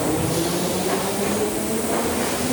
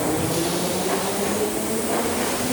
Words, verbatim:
(no speech)